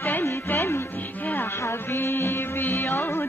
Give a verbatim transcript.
تاني تاني يا حبيبي عود